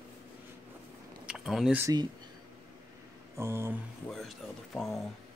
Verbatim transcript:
on this seat. Um, where's the other phone?